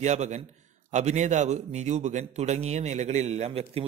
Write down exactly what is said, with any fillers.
അധ്യാപകൻ, അഭിനേതാവ്, നിരൂപകൻ തുടങ്ങിയ നിലകളിലെല്ലാം വ്യക്തിമുദ്ര